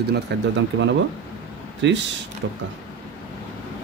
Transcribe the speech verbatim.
দিনত খাদ্যৰ দাম কিমান হ'ব ত্ৰিছ টকা।